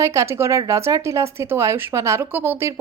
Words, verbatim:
কাটিগড়ার রাজারটিলা স্থিত আয়ুষ্মান আরোগ্য মন্দির